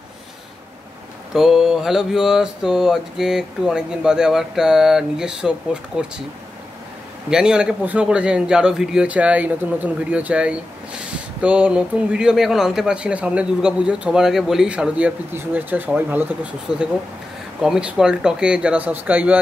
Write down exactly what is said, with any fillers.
তো hello viewers, তো আজকে একটু অনেকদিন বাদে আবার একটা নিজস্ব পোস্ট করছি। জানি অনেকে প্রশ্ন করেছেন যে আরও ভিডিও চাই, নতুন নতুন ভিডিও চাই। তো নতুন ভিডিও আমি এখন আনতে পারছি না, সামনে দুর্গাপুজো। সবার আগে বলি শারদীয়ার প্রীতি শুভেচ্ছা, সবাই ভালো থেকো, সুস্থ থেকো। কমিক্স ওয়ার্ল্ড টকে যারা সাবস্ক্রাইবার